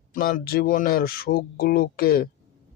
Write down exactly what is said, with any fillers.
আপনার জীবনের সুখগুলোকে